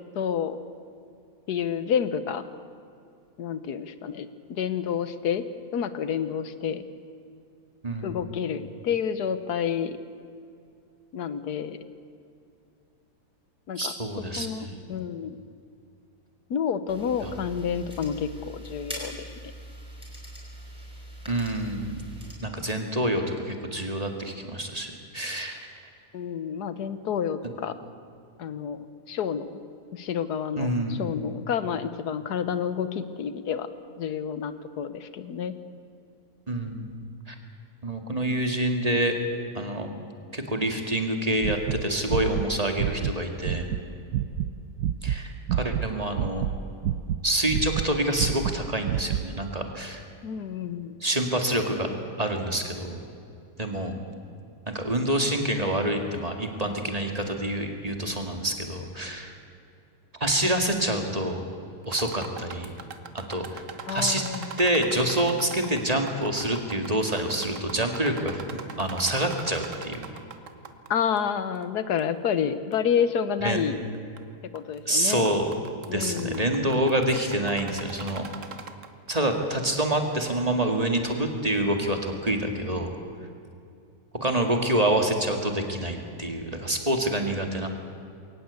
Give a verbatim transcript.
とっていう全部が、なんていうんですかね、連動して、うまく連動してうん動けるっていう状態なんで、なんかそうですそこの、うね。ん、脳とのいや、関連とかも結構重要ですね。うん。なんか前頭葉とか結構重要だって聞きましたし。うん、まあ前頭葉とか、あの、小脳、後ろ側うの小ん。脳が、まあ一番体の動きっていう意味では重要なところですけどね。うん。あの僕の友人で、あの、結構リフティング系やっててすごい重さ上げる人がいて、彼もあの、垂直跳びがすごく高いんですよね。なんか、うんうん瞬発力があるんですけど、でも、なんか運動神経が悪いって、まあ一般的な言い方で言う、言うとそうなんですけど、走らせちゃうと遅かったり、あと、あ走あ、って助走をつけてジャンプをするっていう動作をすると、ジャンプ力があの下がっちゃうっていう。ああ、だからやっぱりバリエーションがないっ連てことですよね。そうですね。うん。連動ができてないんですよね。その、ただ立ち止まってそのまま上に飛ぶっていう動きは得意だけど、他の動きを合わせちゃうとできないっていう、だからスポーツが苦手な